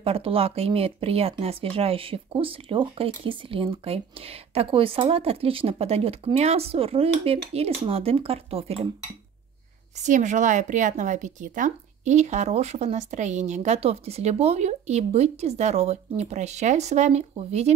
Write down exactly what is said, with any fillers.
Портулака имеет приятный освежающий вкус с легкой кислинкой. Такой салат отлично подойдет к мясу, рыбе или с молодым картофелем. Всем желаю приятного аппетита и хорошего настроения. Готовьте с любовью и будьте здоровы. Не прощаюсь с вами. Увидимся.